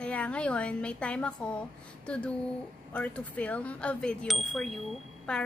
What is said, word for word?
Kaya ngayon, may time ako to do or to film a video for you para